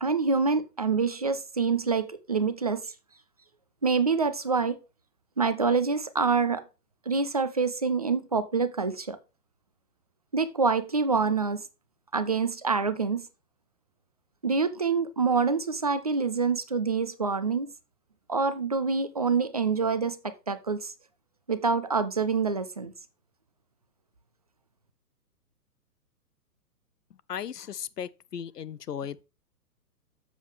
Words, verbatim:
When human ambitious seems like limitless, maybe that's why mythologies are resurfacing in popular culture. They quietly warn us against arrogance. Do you think modern society listens to these warnings? Or do we only enjoy the spectacles without observing the lessons? I suspect we enjoy